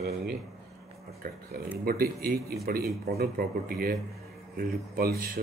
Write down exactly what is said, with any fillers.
करेंगे, अट्रैक्ट करेंगे। बट एक बड़ी इंपॉर्टेंट प्रॉपर्टी है रिपल्शन